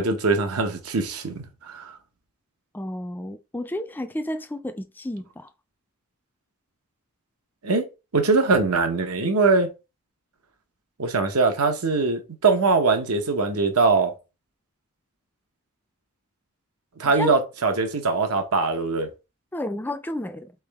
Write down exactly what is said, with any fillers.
就追上它的剧情了。哦，我觉得你还可以再出个一季吧。哎，我觉得很难呢，因为我想一下，它是动画完结是完结到他遇到小杰去找到他爸，对不对？对，然后就没了。